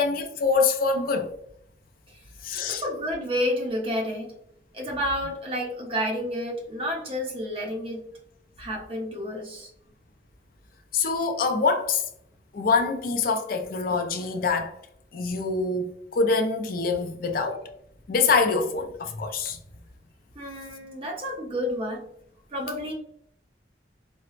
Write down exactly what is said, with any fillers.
can be a force for good. That's a good way to look at it. It's about like guiding it, not just letting it happen to us. So, uh, what's one piece of technology that you couldn't live without? Beside your phone, of course. Hmm, that's a good one. Probably